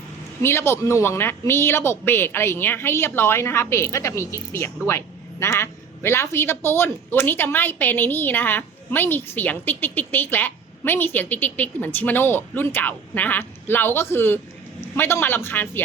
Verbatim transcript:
มีระบบหน่วงนะมีระบบเบรกอะไรอย่างเงี้ยให้เรียบร้อยนะคะเบรกก็จะมีกิ๊กเสียงด้วยนะคะเวลาฟรีสปูนตัวนี้จะไม่เป็นในนี่นะคะไม่มีเสียงติ๊กติ๊กติ๊กติ๊กและไม่มีเสียงติ๊กติ๊กติ๊กเหมือนชิมาโน่รุ่นเก่านะคะเราก็คือไม่ต้องมารำคาญเสียง